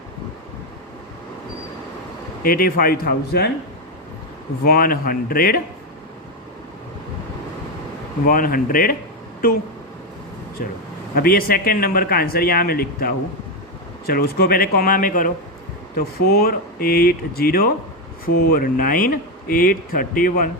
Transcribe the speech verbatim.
Eighty five thousand one hundred one hundred to. चलो अब ये सेकंड नंबर का आंसर यहाँ मैं लिखता हूँ। चलो उसको पहले कॉमा में करो, तो four eight zero four nine eight thirty one.